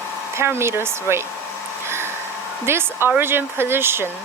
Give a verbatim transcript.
parameter three. This origin position